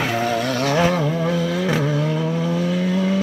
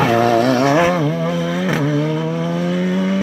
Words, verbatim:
(no speech)